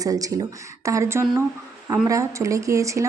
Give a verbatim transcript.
ছিল, তার জন্য আমরা চলে গিয়েছিলাম